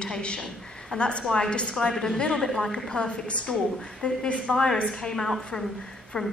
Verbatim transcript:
mutation. And that's why I describe it a little bit like a perfect storm. This virus came out from, from